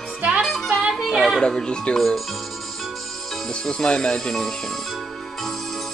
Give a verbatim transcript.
Stop spazzing out! Alright, whatever, just do it. This was my imagination.